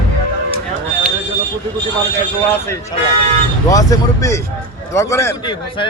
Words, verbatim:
কোটি কোটি মানুষের দোয়া আছে ইনশাআল্লাহ। দোয়া আছে মুরব্বি, দোয়া করেন।